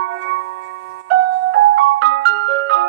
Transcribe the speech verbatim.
(no speech)